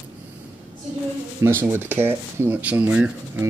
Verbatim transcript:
Messing with the cat. He went somewhere. Um,